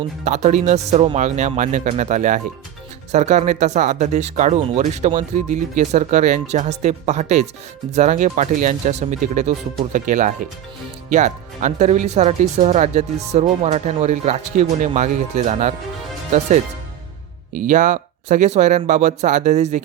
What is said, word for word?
तातडीनं सर्व मागण्या मान्य करण्यात आल्या आहे. सरकारने तसा अध्यादेश काढून वरिष्ठ मंत्री दिलीप केसरकर यांच्या हस्ते पहाटेच जरांगे पाटील यांच्या समितीकडे तो सुपूर्द केला आहे. यात आंतरवेली सराटीसह राज्यातील सर्व मराठ्यांवरील राजकीय गुन्हे मागे घेतले जाणार, तसेच या सगळे सोयऱ्यांबाबतचा अध्यादेश